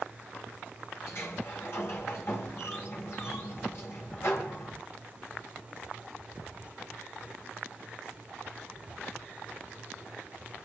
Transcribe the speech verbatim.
(no speech)